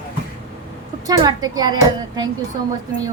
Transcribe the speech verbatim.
खूप छान वाटतं की अरे थँक्यू सो मच तुम्ही